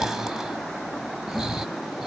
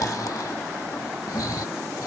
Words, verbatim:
(no speech)